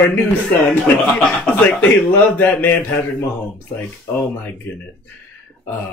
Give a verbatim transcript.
our new son. Like, it's like they love that man, Patrick Mahomes. Like, oh my goodness. Uh,